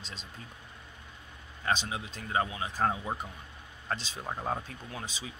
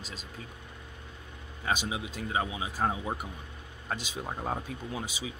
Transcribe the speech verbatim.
as a people. That's another thing that I want to kind of work on. I just feel like a lot of people want to sweep